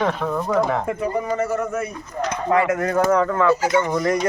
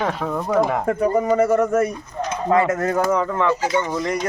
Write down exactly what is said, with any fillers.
তখন মনে করো যে পায়টা ধরে কথা মাপ পেটা ভুলে